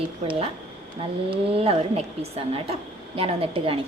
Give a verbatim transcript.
ഇപ്പോഴുള്ള നല്ല ഒരു നെക്ക് പീസാണ് കേട്ടോ. ഞാനൊന്ന് ഇട്ട് കാണിക്കാം.